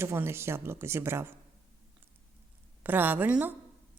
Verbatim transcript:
червоних яблук зібрав? Правильно,